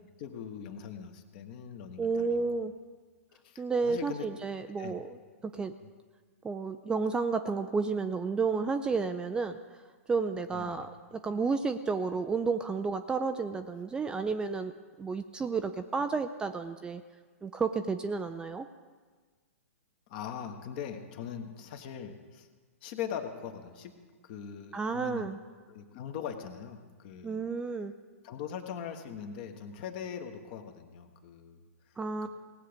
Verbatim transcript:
유튜브 영상이 나왔을 때는 러닝을 달리고 오. 근데 사실 사실 근데 이제 예. 뭐 이렇게 뭐 영상 같은 거 보시면서 운동을 하시게 되면은 좀 네. 내가 약간 무의식적으로 운동 강도가 떨어진다든지 아니면은 뭐 유튜브 이렇게 빠져 있다든지 좀 그렇게 되지는 않나요? 아 근데 저는 사실 십에 따라 그거거든요. 십 그 보면은 아. 그 강도가 있잖아요. 그 음. 강도 설정을 할 수 있는데 전 최대로 놓고 하거든요. 그 아. 그